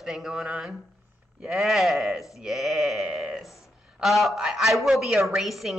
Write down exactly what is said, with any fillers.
thing going on. Yes, yes. Uh, I, I will be erasing